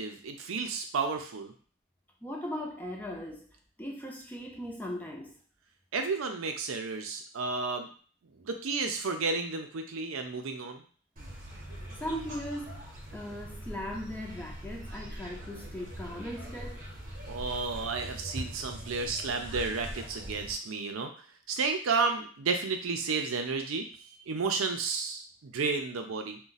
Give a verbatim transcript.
It feels powerful. What about errors? They frustrate me sometimes. Everyone makes errors. Uh, the key is forgetting them quickly and moving on. Some players uh, slam their rackets. I try to stay calm instead. Oh, I have seen some players slam their rackets against me, you know. Staying calm definitely saves energy. Emotions drain the body.